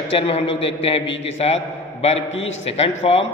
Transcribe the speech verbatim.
structure में हम लोग देखते हैं बी के साथ वर्ब की सेकंड फॉर्म